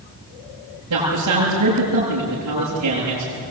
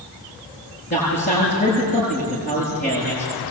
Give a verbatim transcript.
Doctor Silence heard the thumping of the collie's tail and asked,